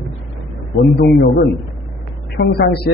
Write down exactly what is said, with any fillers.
원동력은 평상시에